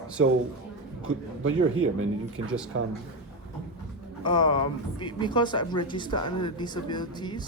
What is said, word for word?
So, but you're here. I mean, you can just come. Um, because I'm registered under the disabilities,